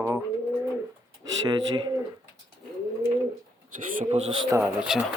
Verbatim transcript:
siedzi. Coś chce pozostawić, a?